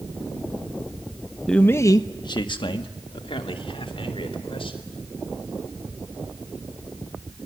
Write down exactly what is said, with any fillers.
Who, me? She exclaimed, apparently half angry at the question.